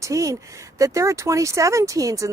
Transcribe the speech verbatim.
that there are twenty seventeens in